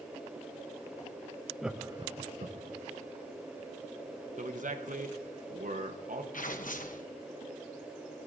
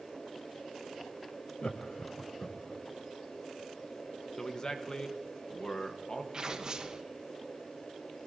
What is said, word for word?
So exactly, we're off.